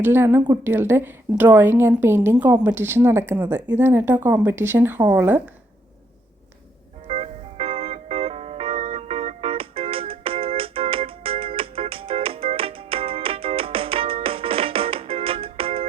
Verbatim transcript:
ഇതിലാണ് കുട്ടികളുടെ drawing and painting competition നടക്കുന്നത്. ഇതാണ് കേട്ടോ കോമ്പറ്റീഷൻ ഹാള്.